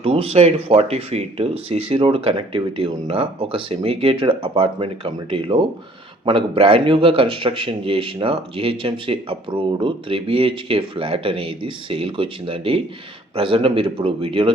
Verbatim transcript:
Two side forty feet CC road connectivity ఉన్న ఒక semi gated apartment కమ్యూనిటీలో మనకు బ్రాండ్ న్యూగా కన్స్ట్రక్షన్ చేసిన GHMC approved three BHK flat అనేది సేల్కి వచ్చిందండి. ప్రజెంట్ మీరు ఇప్పుడు వీడియోలో